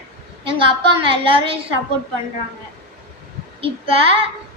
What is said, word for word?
எங்கள் அப்பா அம்மா எல்லாரும் சப்போர்ட் பண்ணுறாங்க. இப்போ